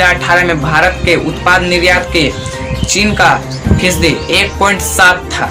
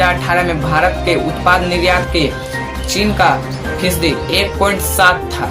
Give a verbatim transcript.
अठारह में भारत के उत्पाद निर्यात के चीन का फीसदी एक पॉइंट सात था।